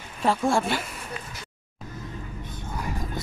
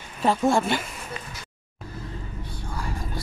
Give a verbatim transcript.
Chocolate.